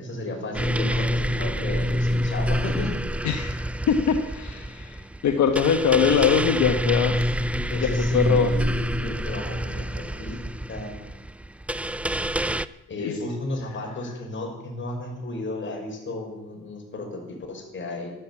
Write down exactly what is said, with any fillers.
Eso sería fácil de le cortas el cable de la luz y ya queda, ya se puede robar. Eh, unos zapatos que no, que no hagan ruido. He visto unos prototipos que hay